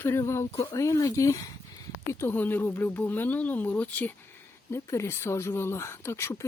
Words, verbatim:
перевалку, а іноді і того не роблю, бо в минулому році не пересаджувала. Так що